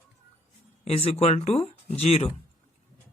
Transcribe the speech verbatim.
is equal to zero.